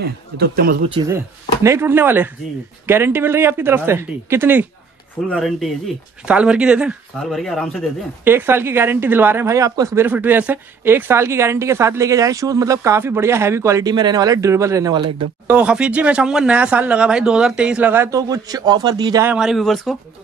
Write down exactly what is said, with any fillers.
ये तो इतनी मजबूत चीज है, नहीं टूटने वाले जी। गारंटी मिल रही है आपकी तरफ से? कितनी? फुल गारंटी है जी। साल भर की देते हैं? साल भर की आराम से देते हैं। एक साल की गारंटी दिलवा रहे हैं भाई आपको स्क्वायर फुटवेयर से। एक साल की गारंटी के साथ लेके जाएं शूज, मतलब काफी बढ़िया हैवी क्वालिटी में रहने वाला है, ड्यूरेबल रहने वाला है एकदम। तो हफीज जी मैं चाहूंगा, नया साल लगा भाई, दो हजार तेईस लगा है, तो कुछ ऑफर दी जाए हमारे व्यूवर्स को।